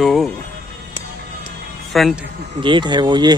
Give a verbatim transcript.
जो front gate है वो ये